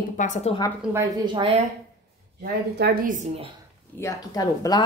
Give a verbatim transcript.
Passa tão rápido que não vai ver, já é, já é de tardezinha. E aqui tá nublado.